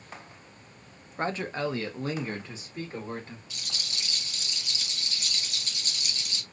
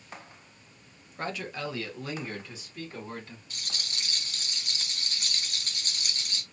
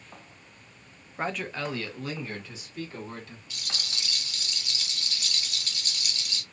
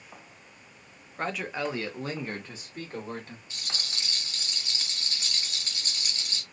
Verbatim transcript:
Roger Elliott lingered to speak a word to